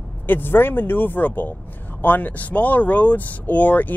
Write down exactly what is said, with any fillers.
it's very maneuverable. On smaller roads or